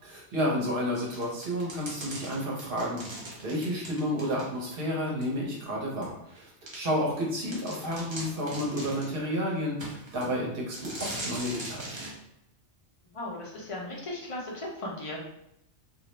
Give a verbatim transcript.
Ja, in so einer Situation kannst du dich einfach fragen, welche Stimmung oder Atmosphäre nehme ich gerade wahr? Schau auch gezielt auf Farben, Formen oder Materialien. Dabei entdeckst du oft neue Details. Wow, das ist ja ein richtig klasse Tipp von dir.